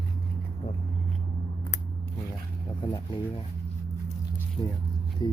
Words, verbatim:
นี่นะลักษณะนี้นะเนี่ย